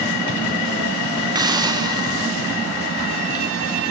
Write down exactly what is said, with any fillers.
(no speech)